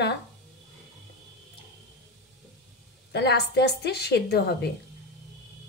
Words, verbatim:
তাহলে আস্তে আস্তে সেদ্ধ হবে।